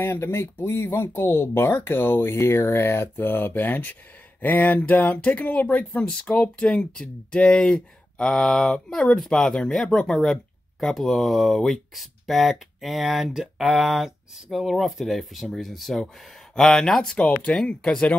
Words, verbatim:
And to make believe Uncle Barco here at the bench. And um, taking a little break from sculpting today. Uh, my rib's bothering me. I broke my rib a couple of weeks back. And uh, it's got a little rough today for some reason. So uh, not sculpting because I don't